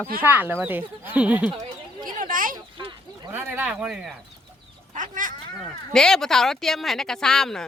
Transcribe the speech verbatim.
ขี้ข้านเลยว่าทีกินเอาได้วันนั้นได้ล่างวันนี้เนี่ยทักนะเด้บ่เฒ่าเราเตรียมให้ในกระซ้ำน่ะ